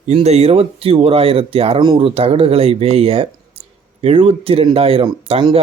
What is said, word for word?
இந்த இருபத்தி ஓராயிரத்தி அறநூறு தகடுகளை வேய எழுபத்தி ரெண்டாயிரம் தங்க